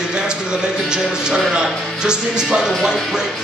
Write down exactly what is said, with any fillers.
The advancement of the Macon Chambers Juggernaut just means by the white break.